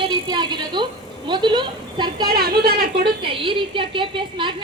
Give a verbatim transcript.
ರೀತಿಯಾಗಿರೋದು. ಮೊದಲು ಸರ್ಕಾರ ಅನುದಾನ ಕೊಡುತ್ತೆ, ಈ ರೀತಿಯ ಕೆಪಿಎಸ್